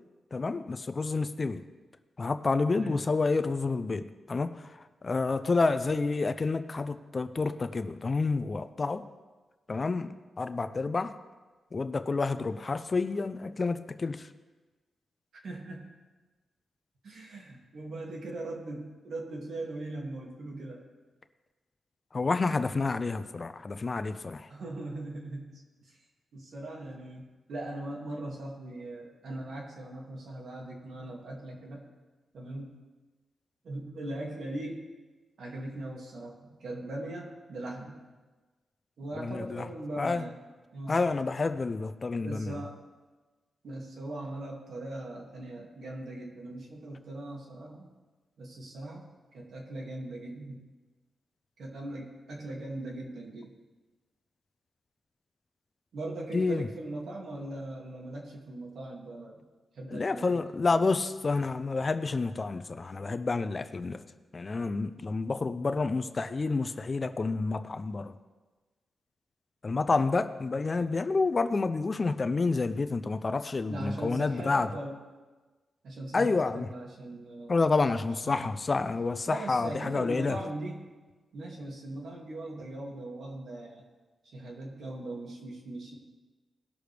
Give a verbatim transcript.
تمام، بس الرز مستوي، فحط عليه بيض وسوى ايه الرز بالبيض. تمام. آه طلع زي اكنك حاطط تورته كده. تمام، وقطعه تمام اربع تربع، وادى كل واحد ربع، حرفيا اكله ما تتاكلش. وبعد كده ردت ردت فعله ايه لما قلت له كده؟ هو احنا حدفناها عليها بصراحه، حدفناها عليه بصراحه. الصراحة يعني، لا أنا مرة صاحبي، أنا العكس، أنا مرة صاحبي قعد يقنعنا بأكلة كده. تمام. الأكلة دي عجبتني أوي الصراحة، كانت بامية بلحمة. هو باميه يعتبر بلحمه، طاجن بامية يعني. آه. آه. ايوه انا بحب الطاجن بس الباميه ده. هو بس هو عملها بطريقة تانية جامدة جدا، أنا مش فاكر الطريقة صراحة. بس الصراحة كانت أكلة جامدة جدا. كانت عاملة أكلة جامدة جدا جدا. برضك أنت ليك في في المطاعم ولا ولا مالكش في المطاعم بقى؟ تحب لا ف... تاكل لا بص، انا ما بحبش المطاعم بصراحه، انا بحب اعمل الاكل بنفسي. يعني انا لما بخرج بره مستحيل مستحيل اكل من مطعم بره. المطعم ده ب- يعني بيعملوا برضه، ما بيبقوش مهتمين زي البيت، انت ما تعرفش لا عشان المكونات صحي بتاعته. أكتر؟ عشان صحي ايوه. ولا عشان؟ لا طبعا عشان الصحه، الصحه لا بس والصحه دي حاجه أكيد قليله. المطاعم دي ماشي، بس المطاعم دي واخدة جودة وواخدة شهادات جودة، ومش مش مش